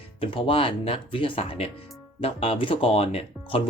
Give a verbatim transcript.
เป็นเพราะว่านักวิทยาศาสตร์เนี่ยนักวิศวกรเนี่ยคอนเว